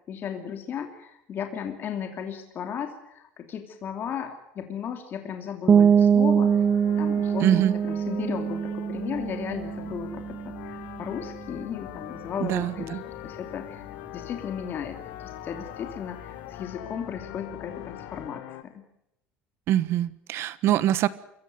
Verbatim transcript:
приезжали друзья, я прям энное количество раз какие-то слова, я понимала, что я прям забыла это слово. Там, условно, у Мгм. меня прям с имбирем был такой пример, я реально забыла, как это по-русски, и там называла его Да, да. имбирь. То есть это действительно меняет. То есть у тебя действительно с языком происходит какая-то трансформация. Мгм. Но на са